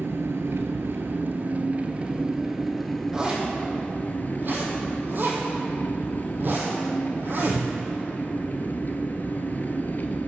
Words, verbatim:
(no speech)